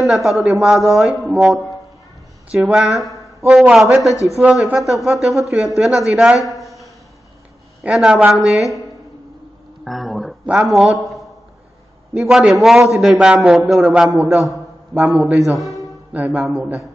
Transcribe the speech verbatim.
là tạo độ điểm M rồi, một trừ ba. Ô M vector tới chỉ phương thì phát phát tiêu phát tuyến tuyến là gì đây? N bằng gì? ba mươi mốt. Đi qua điểm O thì đây ba mươi mốt, đâu là ba mươi mốt đâu? ba mươi mốt đây rồi. Đây ba mươi mốt đây.